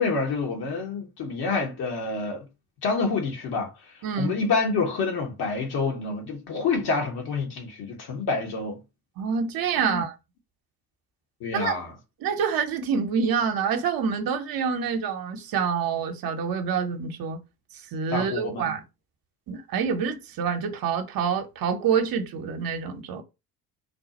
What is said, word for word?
那边儿就是我们就沿海的江浙沪地区吧，我们嗯，一般就是喝的那种白粥，你知道吗？就不会加什么东西进去，就纯白粥。哦，这样，对呀，那就还是挺不一样的。而且我们都是用那种小小的，我也不知道怎么说，大瓷锅吗？碗，哎，也不是瓷碗，就陶陶陶锅去煮的那种粥。